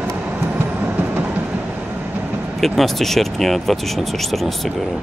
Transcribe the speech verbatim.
piętnastego sierpnia dwa tysiące czternastego roku.